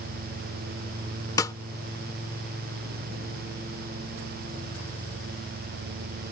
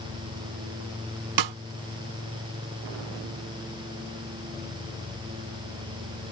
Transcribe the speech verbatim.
(no speech)